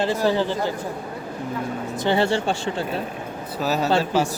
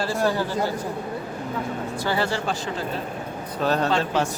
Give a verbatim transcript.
সাড়ে ছয় হাজার টাকা, ছয় হাজার পাঁচশো টাকা, ছয় হাজার পাঁচশো